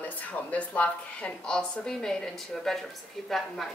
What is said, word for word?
this home. This loft can also be made into a bedroom, so keep that in mind.